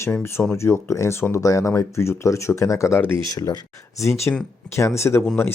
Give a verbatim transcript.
bir sonucu yoktur. En sonunda dayanamayıp vücutları çökene kadar değişirler. Zinç'in kendisi de bundan